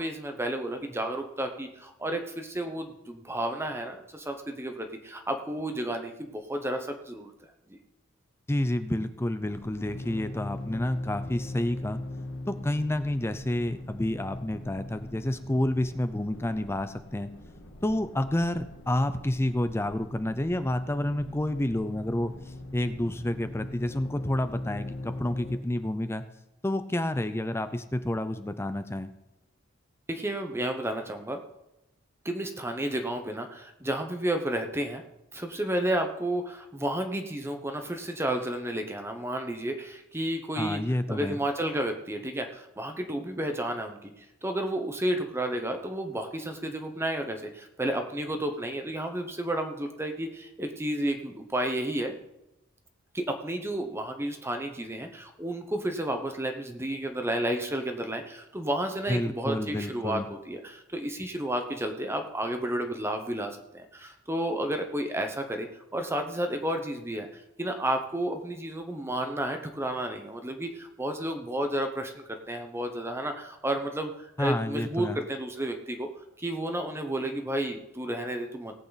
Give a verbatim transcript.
जैसे मैं पहले बोला कि जागरूकता की और एक फिर से वो जो भावना है ना, जो संस्कृति के प्रति, आपको वो जगाने की बहुत ज़्यादा सख्त ज़रूरत है। जी। जी, जी। बिल्कुल, बिल्कुल। देखिए, ये तो आपने ना काफ़ी सही कहा। तो कहीं न कहीं जैसे अभी आपने बताया था कि जैसे स्कूल भी इसमें भूमिका निभा सकते हैं। तो अगर आप किसी को जागरूक करना चाहिए या वातावरण में कोई भी लोग हैं, अगर वो एक-दूसरे के प्रति जैसे उनको थोड़ा बताएँ कि कपड़ों की कितनी भूमिका है, तो वो क्या रहेगी? अगर आप इस पे थोड़ा कुछ बताना चाहें। देखिए, मैं यहाँ बताना चाहूँगा कि अपनी स्थानीय जगहों पे ना, जहाँ पे भी आप रहते हैं, सबसे पहले आपको वहाँ की चीज़ों को ना फिर से चाल-चलन में लेके आना। मान लीजिए कि कोई हाँ, ये तो अगर है। हिमाचल का व्यक्ति है, ठीक है? वहाँ की टोपी पहचान है उनकी, तो अगर वो उसे ठुकरा देगा, तो वो बाकी संस्कृति को अपनाएगा कैसे? पहले अपनी को तो अपनाइए। तो यहाँ पे सबसे बड़ा मुझे लगता है कि एक चीज़, एक उपाय यही है कि अपनी जो वहाँ की जो स्थानीय चीज़ें हैं, उनको फिर से वापस लाएँ, अपनी ज़िंदगी के अंदर लाएँ, लाइफ़स्टाइल के अंदर लाएँ। तो वहाँ से ना एक बहुत बिल्कुल, अच्छी बिल्कुल। शुरुआत होती है। तो इसी शुरुआत के चलते आप आगे बड़े-बड़े बदलाव भी ला सकते हैं। तो अगर कोई ऐसा करे, और साथ ही साथ एक और चीज़ भी है कि ना, आपको अपनी चीज़ों को मानना है, ठुकराना नहीं है। मतलब कि बहुत से लोग बहुत ज़्यादा प्रश्न करते हैं, बहुत ज़्यादा, है ना? और मतलब अ, हाँ, ये तो मजबूर है। करते हैं दूसरे व्यक्ति को कि वो ना उन्हें बोले कि भाई तू रहने दे, तू मत